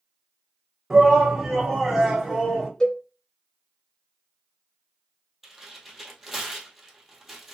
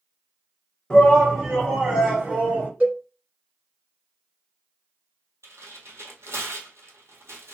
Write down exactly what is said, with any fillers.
Open your heart, asshole.